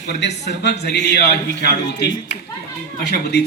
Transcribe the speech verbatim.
स्पर्धेत सहभाग झालेली ही खेळाडू होती. अशा पद्धतीने